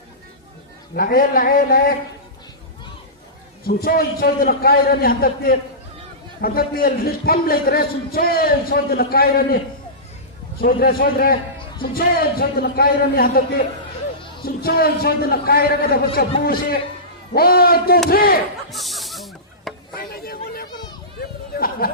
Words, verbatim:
Lae, lae, lae. Sunsoy, soy de la caira ni hatatir. Hatatir, listam leitre, sunsoy, soy de la caira ni. Soy de, soy de. Sunsoy, soy de la caira ni hatatir. Sunsoy, soy de la caira que dapat sabusi. One, two, three.